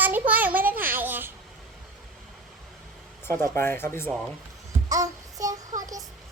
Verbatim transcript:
ตอนที่พ่อยังไม่ได้ถ่ายไงข้อต่อไปข้อที่สองเออเชื่อข้อที่